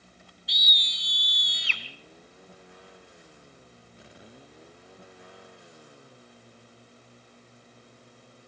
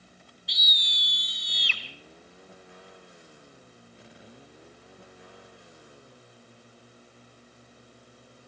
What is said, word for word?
(no speech)